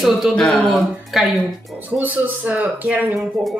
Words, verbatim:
Tudo ah. caiu. Os russos uh, querem um pouco